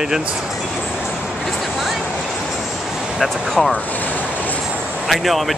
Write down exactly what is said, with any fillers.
Agents. You're just in line. That's a car. I know, I'm a